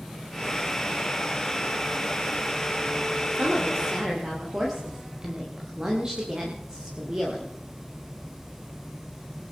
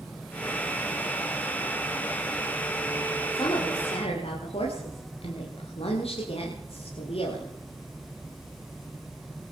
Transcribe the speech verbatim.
Some of us scattered about the horses, and they plunged again, squealing.